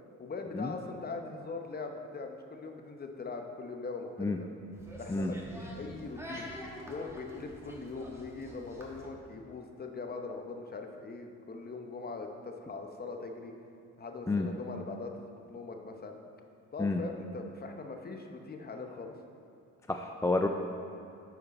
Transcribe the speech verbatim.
وبين بتاع اصلا انت قاعد هزار لعب بتاع مش كل يوم بتنزل تلعب كل يوم لعبه مختلفه. يوم بيتلف كل يوم يجي رمضان يومك يبوظ ترجع بعد رمضان مش عارف ايه كل يوم جمعه تصحى على الصلاه تجري لحد ما تصحى الجمعه اللي بعدها تظبط نومك مثلا. طبعا فاهم انت فاحنا ما فيش روتين حاليا خالص. صح هو